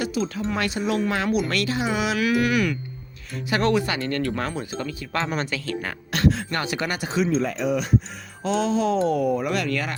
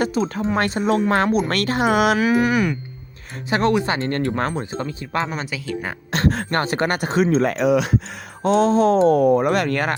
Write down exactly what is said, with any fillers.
จะจุดทำไมฉันลงม้าหมุนไม่ทันฉันก็อุตส่าห์เนียนๆอยู่ม้าหมุนฉันก็ไม่คิดว่ามันจะเห็นอะเงาฉันก็น่าจะขึ้นอยู่แหละเออโอ้โหแล้วแบบนี้